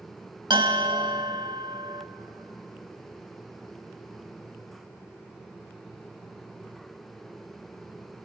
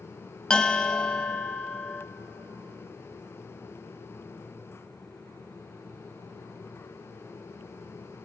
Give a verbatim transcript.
(no speech)